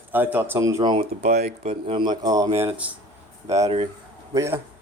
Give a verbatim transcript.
I thought something was wrong with the bike, but I'm like, oh man, it's battery. But yeah,